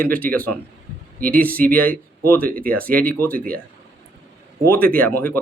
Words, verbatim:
investigation E D C B I ক'ত এতিয়া C I D ক'ত এতিয়া ক'ত এতিয়া মই সেই